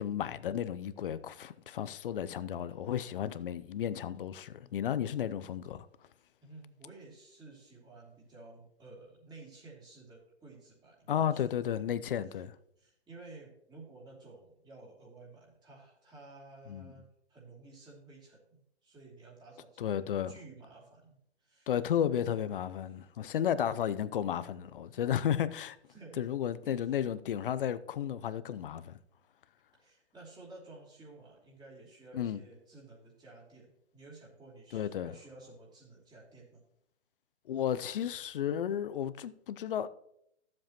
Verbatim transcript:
买的那种衣柜，放缩在墙角里。我会喜欢整面一面墙都是。你呢？你是哪种风格？嗯，我也是喜欢比较呃内嵌式的柜子吧，应该啊，对对对，是内嵌，对，对，因为如果那种要额外买，它它嗯，很容易生灰尘，所以你要打扫起来对对巨麻烦。对，特别特别麻烦。我现在打扫已经够麻烦的了，我觉得这如果那种那种顶上再空的话，就更麻烦。那说到装修嘛，应该也需要一嗯，些智能的家电。你有想过你需会对对。需要什么智能家电吗？我其实我知不知道，